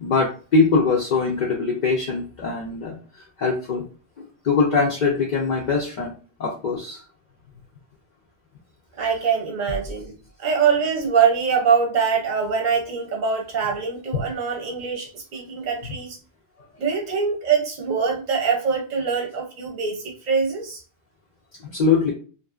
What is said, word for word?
but people were so incredibly patient and uh, helpful. Google Translate became my best friend, of course. I can imagine. I always worry about that uh, when I think about traveling to a non English speaking countries. Do you think it's worth the effort to learn a few basic phrases? Absolutely.